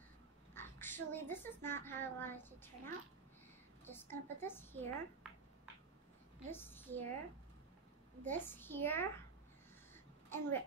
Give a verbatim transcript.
Actually, this is not how I want it to turn out. I'm just gonna put this here, this here, this here, and we're